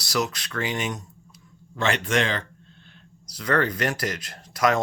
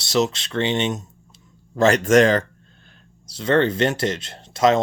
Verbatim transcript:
silk screening right there. It's very vintage Taiwan.